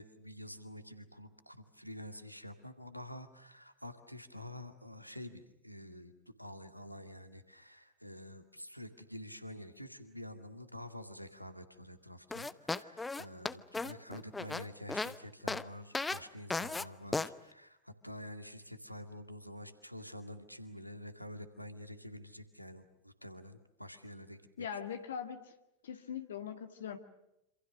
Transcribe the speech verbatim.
bir yazılım ekibi kurup kurup freelance iş yapmak, o daha aktif, daha şey bir alan, alan yani. Ee, sürekli gelişme gerekiyor çünkü bir yandan da daha fazla rekabet var etrafta. Hatta yani şirket sahibi olduğu zaman çalışanların için bile rekabet etmen gerekebilecek yani muhtemelen başka yerlere gitmek. Ya rekabet kesinlikle, ona katılıyorum.